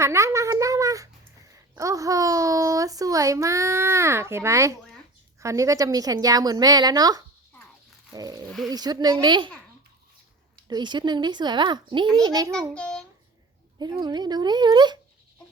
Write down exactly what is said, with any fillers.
หันหน้ามาหันหน้ามาโอ้โหสวยมากเห็นไหมคราวนี้ก็จะมีแขนยาวเหมือนแม่แล้วเนาะดูอีกชุดหนึ่งดิดูอีกชุดหนึ่งดิสวยป่ะนี่นี่ในถุงในถุงนี่ดูดิดูดิ